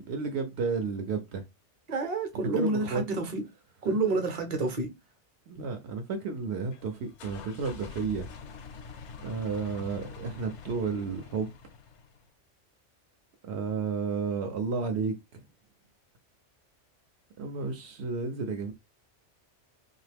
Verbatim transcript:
ايه اللي جاب ده اللي جاب ده؟ آه كلهم ولاد الحاج توفيق، كلهم ولاد الحاج توفيق. لا انا فاكر ايهاب توفيق كانت تتربى فيا. آه احنا بتوع الحب. آه الله عليك. اما مش انزل يا جميل.